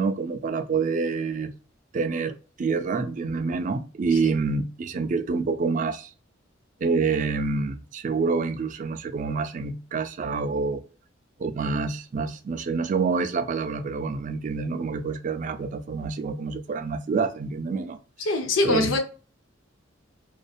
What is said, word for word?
¿no? Como para poder tener tierra, entiéndeme, ¿no? Y, Sí. y sentirte un poco más eh, seguro o incluso, no sé, como más en casa o, o más, más, no sé, no sé cómo es la palabra, pero bueno, me entiendes, ¿no? Como que puedes quedarme en la plataforma así como, como si fuera en una ciudad, entiéndeme, ¿no? Sí, sí, como si Eh, fuera